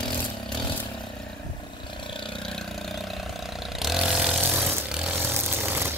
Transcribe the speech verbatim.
(no speech)